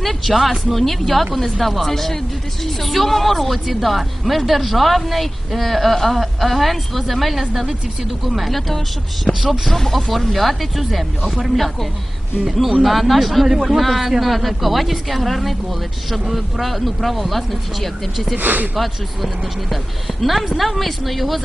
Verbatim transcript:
Невчасно, ні в яку не здавали. Це ще в дві тисячі сьомому році, да. Ми ж державне е, агентство земельне здали ці всі документи. Для того, щоб що? Щоб, щоб оформляти цю землю. Оформляти. Для кого? Ну, на, на, на, на, на Липковатівський аграрний коледж, щоб ну, право власності чи як там, чи сертифікат, щось вони повинні дати. Нам навмисно його